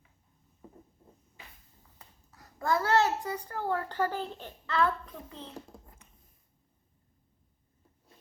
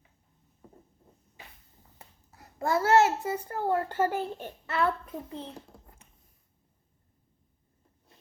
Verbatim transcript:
Brother and sister were turning it out to be.